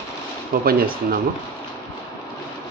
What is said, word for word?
Open చేస్తున్నాము.